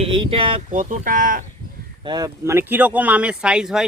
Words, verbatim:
এইটা কতটা মানে কি রকম আমের সাইজ হয়